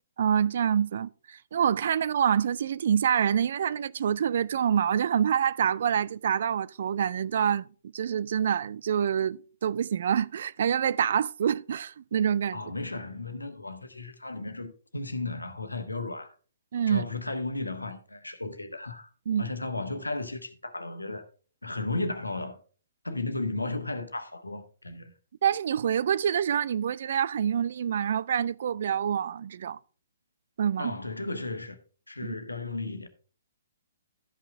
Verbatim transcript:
哦，这样子。因为我看那个网球其实挺吓人的，因为它那个球特别重嘛，我就很怕它砸过来就砸到我头，感觉到就是真的就都不行了，感觉被打死那种感觉。哦，没事儿，因为那个网球其实它里面是空心的，然后它也比较软，只要嗯不是太用力的话，应该是 OK 的。而且嗯，它网球拍子其实挺大的，我觉得很容易打到的，它比那个羽毛球拍子大好多，感觉。但是你回过去的时候，你不会觉得要很用力吗？然后不然就过不了网这种，会吗？哦，对，这个确实是是要用力一点。